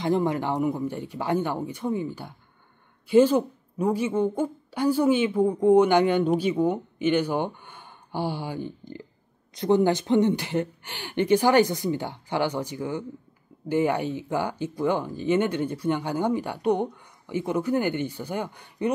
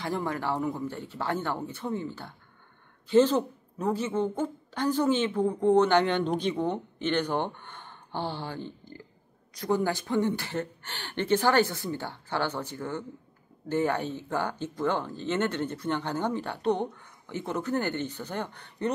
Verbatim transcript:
사 년 만에 나오는 겁니다. 이렇게 많이 나온 게 처음입니다. 계속 녹이고 꽃 한 송이 보고 나면 녹이고 이래서 아 죽었나 싶었는데 이렇게 살아 있었습니다. 살아서 지금 네 아이가 있고요. 얘네들은 이제 분양 가능합니다. 또 이꼬로 크는 애들이 있어서요.